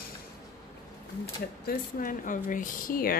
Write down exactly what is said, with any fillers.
And put this one over here.